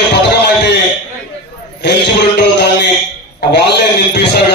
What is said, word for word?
పథకం అయితే ఎలిజిబుల్ ఉంటుందో దాన్ని వాళ్ళే నింపిస్తారు.